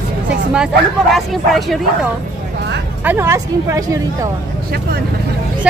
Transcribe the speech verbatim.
Six months. Ano po asking price nyo rito? Anong asking price nyo rito? Siya po.